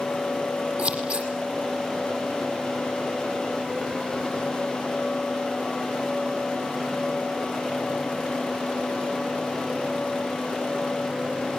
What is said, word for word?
(no speech)